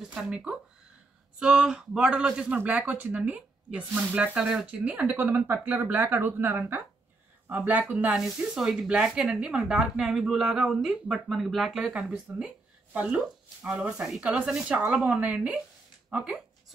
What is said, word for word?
చూపిస్తాను మీకు. సో బార్డర్లో వచ్చేసి మన బ్లాక్ వచ్చిందండి. ఎస్ మన బ్లాక్ కలరే వచ్చింది. అంటే కొంతమంది పర్టికులర్ బ్లాక్ అడుగుతున్నారంట, బ్లాక్ ఉందా అనేసి. సో ఇది బ్లాకేనండి, మనకి డార్క్ నేవీ బ్లూ లాగా ఉంది, బట్ మనకి బ్లాక్ లాగా కనిపిస్తుంది. పళ్ళు ఆల్ ఓవర్ సారీ. ఈ కలర్స్ అన్ని చాలా బాగున్నాయండి. ఓకే